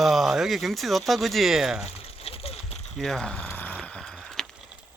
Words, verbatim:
아, 여기 경치 좋다, 그지? 이야.